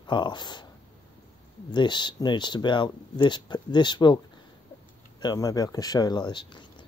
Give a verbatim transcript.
half. This needs to be out. This this will. Oh, maybe I can show you like this.